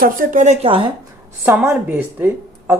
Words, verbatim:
सबसे पहले क्या है, समर बेस्ड